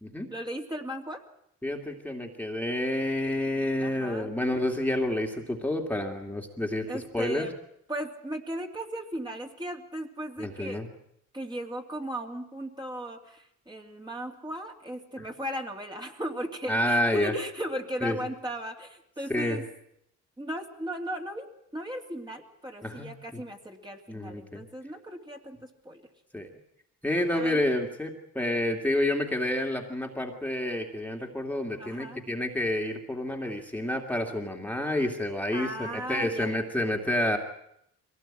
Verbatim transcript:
Ujú. ¿Lo leíste el manhwa? Fíjate que me quedé, Ajá. bueno, no sé si ya lo leíste tú todo para no decirte spoilers. Este, pues me quedé casi al final. Es que ya después de Al final. que, que llegó como a un punto el manhwa, este, me fue a la novela porque, Ah, ya. porque no Sí, sí. aguantaba. Entonces, Sí. no, es- no, no, no vi, no vi el final, pero sí Ajá. ya casi me acerqué al final. Mm, ok. Entonces, no creo que haya tanto spoiler. Sí. Sí, no, Pero, mire, sí, eh, te digo, yo me quedé en la, una parte que ya no recuerdo donde tiene que ajá. tiene que ir por una medicina para su mamá y se va y se mete, Ah, se ya. mete, se mete a